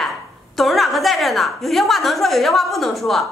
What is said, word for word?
董事长可在这呢，有些话能说，有些话不能说。